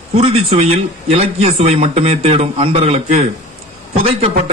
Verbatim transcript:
குருதி சுவையில் இலக்கிய சுவை மட்டுமே தேடும் அன்பர்களுக்கு புதைக்கப்பட்ட